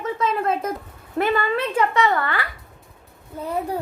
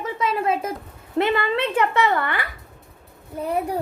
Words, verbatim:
Table పైన పెట్టు. మీ మమ్మీకి చెప్పావా? లేదు.